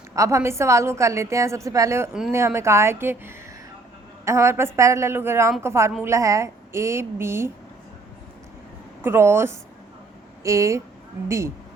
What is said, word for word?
अब हम इस सवाल को कर लेते हैं। सबसे पहले उन्होंने हमें कहा है कि हमारे पास पैरेललोग्राम का फार्मूला है A B cross A D.